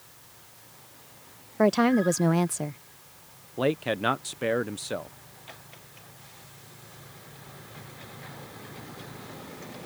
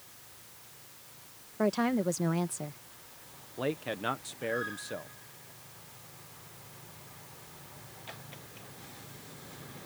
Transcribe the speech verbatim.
For a time, there was no answer. Blake had not spared himself.